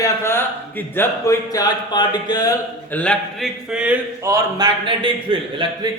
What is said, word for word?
था कि जब कोई चार्ज पार्टिकल इलेक्ट्रिक फील्ड और मैग्नेटिक फील्ड इलेक्ट्रिक